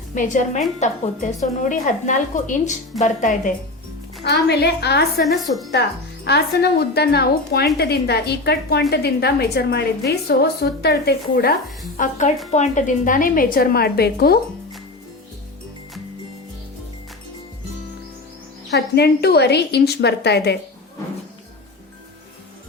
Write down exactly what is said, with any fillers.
Measurement ತಪ್ಪುತ್ತೆ. So ನೋಡಿ ಹದಿನಾಲ್ಕು ಇಂಚ್ ಬರ್ತಾ ಇದೆ. ಆಮೇಲೆ ಆಸನ ಸುತ್ತ, ಆಸನ ಉದ್ದ ನಾವು ಪಾಯಿಂಟ್ ದಿಂದ ಈ ಕಟ್ ಪಾಯಿಂಟ್ ದಿಂದ ಮೆಜರ್ ಮಾಡಿದ್ವಿ. ಸೊ ಸುತ್ತಳತೆ ಕೂಡ ಆ ಕಟ್ ಪಾಯಿಂಟ್ ದಿಂದಾನೇ ಮೆಜರ್ ಮಾಡಬೇಕು. ಹದಿನೆಂಟೂವರೆ ಇಂಚ್ ಬರ್ತಾ ಇದೆ.